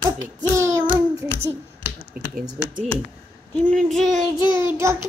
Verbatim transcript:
Puppy. D, one, two, three. Puppy begins with D.